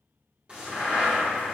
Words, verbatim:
(no speech)